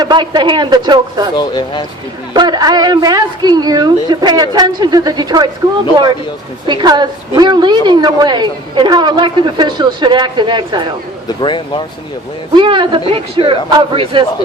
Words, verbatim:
bite the hand that chokes us. So it has to be. But I am asking you to pay attention to the Detroit School Board because we're leading the way in how elected officials should act in exile. The grand larceny of land. We are the picture of resistance.